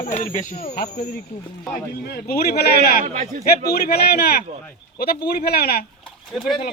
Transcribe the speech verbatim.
বেশি হাফ কেজির একটু পুরি ফেলাও না এ পুরি ফেলাও না ওটা পুরি ফেলাও না